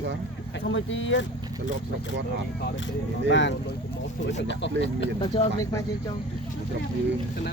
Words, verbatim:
ทำไมตีจะลบสับก้อนอ่อนบ้านเล่นเมียนตาจอดเล็กไปเจ้า